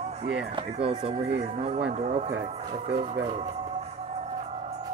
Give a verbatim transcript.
Yeah, it goes over here. No wonder. Okay, that feels better.